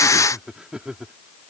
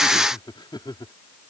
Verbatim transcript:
(no speech)